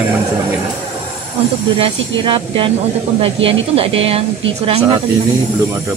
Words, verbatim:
Untuk durasi kirap dan untuk pembagian itu nggak ada yang dikurangin atau gimana? Saat ini belum ada